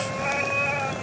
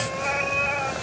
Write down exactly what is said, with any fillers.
(no speech)